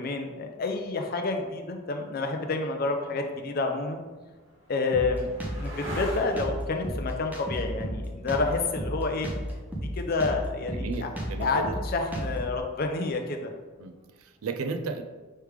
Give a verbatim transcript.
كمان أي حاجة جديدة تمام، أنا باحب دايمًا أجرّب حاجات جديدة عمومًا، آآ بالذات بقى لو كانت في مكان طبيعي، يعني ده باحس اللي هو إيه، دي كده يعني جميل، إع جميل إعادة جدًا. شحن ربانية كده. إمم. لكن أنت